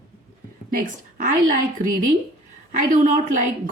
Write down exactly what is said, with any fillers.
Next, I like reading. I do not like